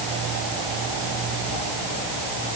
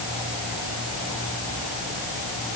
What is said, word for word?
(no speech)